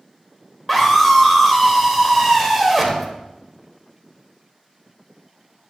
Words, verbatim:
(no speech)